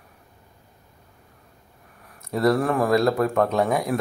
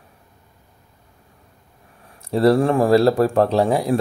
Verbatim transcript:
இதிலிருந்து நம்ம வெளில போய் பார்க்கலாங்க. இந்த